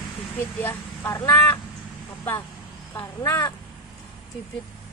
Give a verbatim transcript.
bibit ya, karena apa? Karena bibit